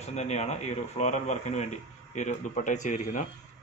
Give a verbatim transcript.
തന്നെയാണ് ഈ ഒരു ഫ്ലോറൽ വർക്കിന് വേണ്ടി ഈ ഒരു ദുപ്പട്ട ചെയ്തിരിക്കുന്നത്.